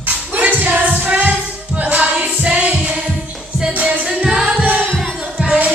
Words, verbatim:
We're just friends, but are you saying? Said there's another